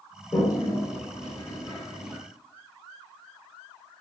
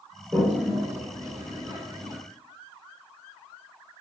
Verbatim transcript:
(no speech)